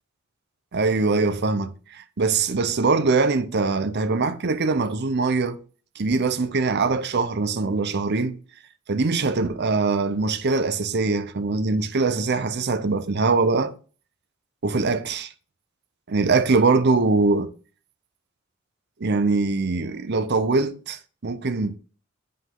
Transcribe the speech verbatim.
ايوه ايوه فاهمك. بس بس برضه يعني انت انت هيبقى معاك كده كده مخزون ميه كبير، بس ممكن يقعدك شهر مثلا ولا شهرين. فدي مش هتبقى المشكله الاساسيه، فاهم قصدي؟ المشكله الاساسيه حاسسها هتبقى في الهوا بقى وفي الاكل. يعني الاكل برضه، يعني لو طولت ممكن